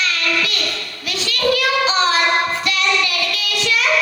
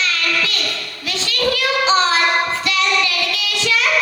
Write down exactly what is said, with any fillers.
Wishing you all self-dedication.